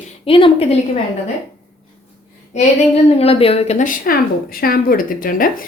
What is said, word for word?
ഇനി നമുക്കിതിലേക്ക് വേണ്ടത് ഏതെങ്കിലും നിങ്ങൾ ഉപയോഗിക്കുന്ന ഷാമ്പൂ ഷാമ്പൂ എടുത്തിട്ടുണ്ട്.